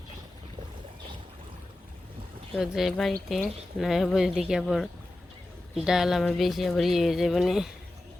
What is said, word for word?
তো যে বাড়িতে না ওইদিকে আবার ডাল আমার বেশি আবার ইয়ে হয়ে যাবে না।